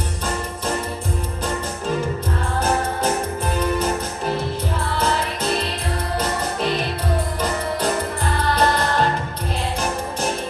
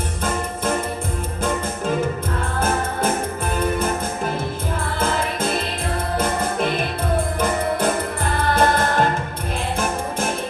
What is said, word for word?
(no speech)